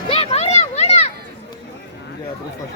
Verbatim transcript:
Yeah,